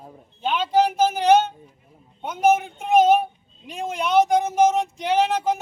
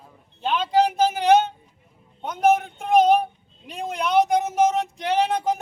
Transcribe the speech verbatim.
ಯಾಕಂತಂದ್ರೆ ಕೊಂದವ್ರು ಇರ್ತರು ನೀವು ಯಾವ ಧರ್ಮದವ್ರು ಅಂತ ಕೇಳೋಣ ಕೊಂದ